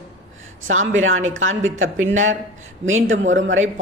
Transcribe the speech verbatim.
சாம்பிராணி காண்பித்த பின்னர் மீண்டும் ஒருமுறை